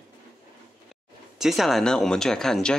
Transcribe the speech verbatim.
接下来呢，我们就来看 Jack